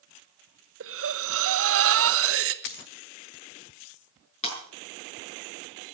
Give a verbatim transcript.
(no speech)